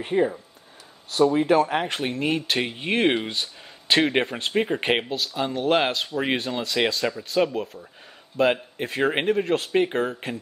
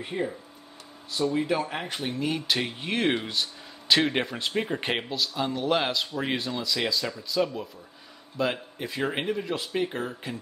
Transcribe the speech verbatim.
here. So we don't actually need to use two different speaker cables unless we're using, let's say, a separate subwoofer. But if your individual speaker can